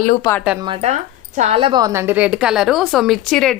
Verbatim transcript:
పళ్ళు పాట అన్నమాట. చాలా బాగుందండి రెడ్ కలర్. సో మిర్చి రెడ్